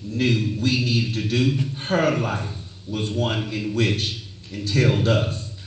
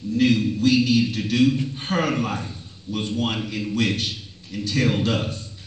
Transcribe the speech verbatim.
knew we needed to do. Her life was one in which entailed us.